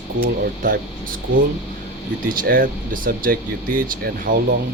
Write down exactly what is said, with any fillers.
school or type school you teach at, the subject you teach, and how long